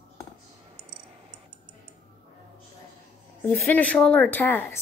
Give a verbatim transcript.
We finish all our tasks.